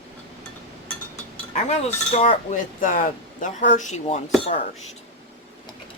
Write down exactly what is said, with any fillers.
I'm going to start with uh, the Hershey ones first.